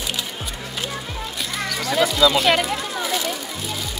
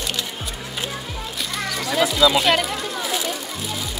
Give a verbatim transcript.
Je sais pas ce qu'il va manger.